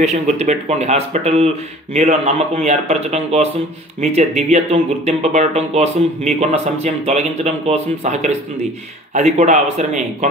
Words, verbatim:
విషయం గుర్తుపెట్టుకోండి. హాస్పిటల్ మీలో నమ్మకం ఏర్పరచడం కోసం, మీచే దివ్యత్వం గుర్తింపబడటం కోసం, మీకున్న సంశయం తొలగించడం కోసం సహకరిస్తుంది. అది కూడా అవసరమే.